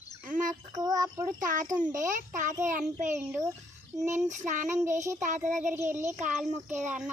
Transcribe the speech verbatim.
మాకు అప్పుడు తాత ఉండే, తాత చనిపోయిండు. నేను స్నానం చేసి తాత దగ్గరికి వెళ్ళి కాలు మొక్కేదాన్ని.